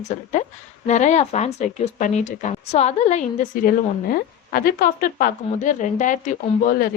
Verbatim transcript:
சொல்லிட்டு நிறையா ஃபேன்ஸ் ரெக்யூஸ் பண்ணிட்டு இருக்காங்க. ஸோ அதில் இந்த சீரியலும் ஒன்று. அதுக்கு ஆஃப்டர் பார்க்கும்போது ரெண்டாயிரத்தி ஒம்போதில்